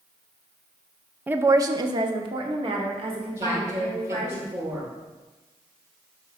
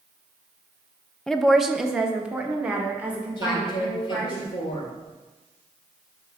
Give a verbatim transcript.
And abortion is as important a matter as a contributor to the Chapter fifty-four.